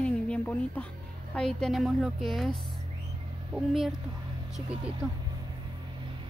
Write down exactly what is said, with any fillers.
Miren, bien bonita. Ahí tenemos lo que es un mirto chiquitito.